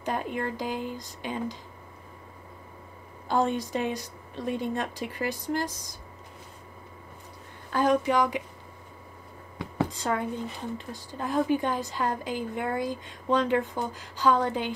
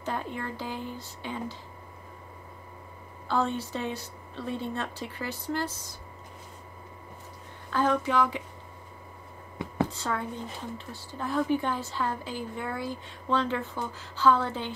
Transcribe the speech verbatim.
that your days and all these days leading up to Christmas, I hope y'all get, sorry, I'm getting tongue twisted. I hope you guys have a very wonderful holiday